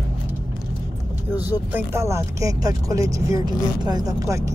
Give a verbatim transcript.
E os outros estão entalados. Quem é que tá de colete verde ali atrás da plaquinha?